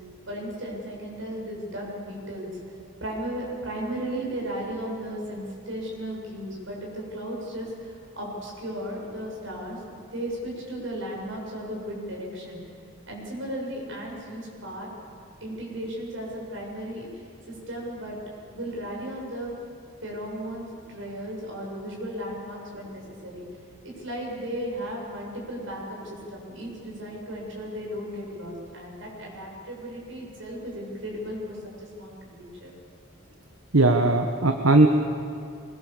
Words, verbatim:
For instance, I can tell this duck beetles. Primar- primarily, they rally on the sensational cues, but if the clouds just obscure the stars, they switch to the landmarks or the wind direction. And similarly, ants use path integrations as a primary system but will rally on the pheromones, trails, or visual landmarks when necessary. It's like they have multiple backup systems, each designed to ensure they don't get lost, and that adaptability itself is incredible for such a small creature. Yeah, uh, and